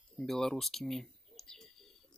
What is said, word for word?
белорусскими